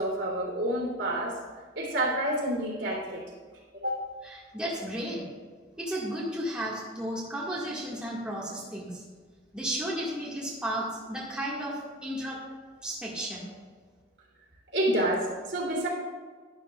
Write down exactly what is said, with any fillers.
of our own past, it's surprisingly cathartic. That's great. It's a good to have those conversations and process things. The show definitely sparks the kind of introspection. It does. So, besides